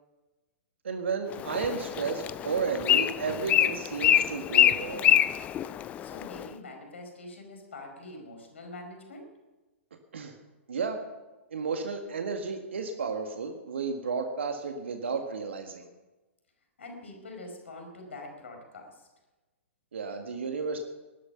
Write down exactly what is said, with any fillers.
And when I am stressed or angry, everything seems to go wrong. So maybe manifestation is partly emotional management? Yeah, emotional energy is powerful. We broadcast it without realizing. And people respond to that broadcast. Yeah, the universe